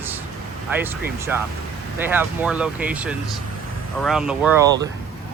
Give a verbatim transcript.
ice cream shop. They have more locations around the world